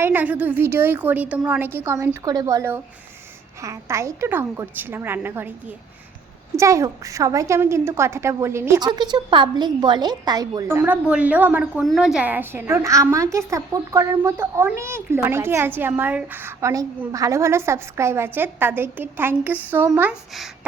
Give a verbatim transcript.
না শুধু ভিডিওই করি, তোমরা অনেকে কমেন্ট করে বলো। হ্যাঁ, তাই একটু ঢং করছিলাম রান্নাঘরে গিয়ে। যাই হোক, সবাইকে আমি কিন্তু কথাটা বলিনি, কিছু কিছু পাবলিক বলে তাই বললাম। তোমরা বললেও আমার কোনো যায় আসে না, কারণ আমাকে সাপোর্ট করার মতো অনেক লোক অনেকে আছে, আমার অনেক ভালো ভালো সাবস্ক্রাইব আছে, তাদেরকে থ্যাংক ইউ সো মাচ।